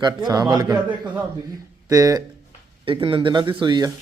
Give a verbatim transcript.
ਘੱਟ ਸਾਂਭ ਵਾਲੀ ਤੇ ਇੱਕ ਦਿਨ ਦਿਨਾਂ ਦੀ ਸੂਈ ਆ